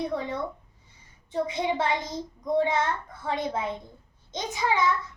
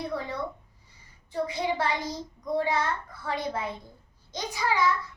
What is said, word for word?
হলো চোখের বালি গোরা ঘরে বাইরে। এছাড়া